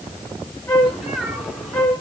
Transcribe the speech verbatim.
(no speech)